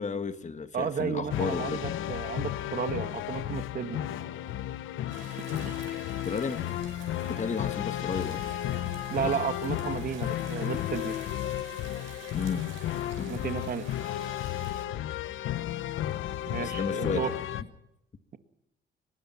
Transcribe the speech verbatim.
قوي في اه في, في زي مثلا الاخبار وكده. عندك عندك استراليا حاطين اسم السجن. استراليا بتهيألي عاصمة استراليا برضه. لا لا عاصمتها مدينة بس غير سيدني، امم مدينة ثانية. بس ده ماشي مش سؤال. دور